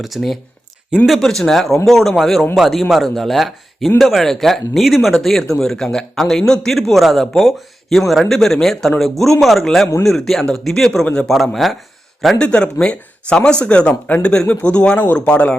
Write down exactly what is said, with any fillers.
பிரச்சனையே. இந்த பிரச்சனை ரொம்ப வருடமாகவே ரொம்ப அதிகமாக இருந்தால இந்த வழக்கை நீதிமன்றத்தையே எடுத்து போயிருக்காங்க. அங்கே இன்னும் தீர்ப்பு வராதப்போ இவங்க ரெண்டு பேருமே தன்னுடைய குருமார்களை முன்னிறுத்தி அந்த திவ்ய பிரபஞ்ச பாடமை ரெண்டு தரப்புமே சமஸ்கிருதம் ரெண்டு பேருக்குமே பொதுவான ஒரு பாடலான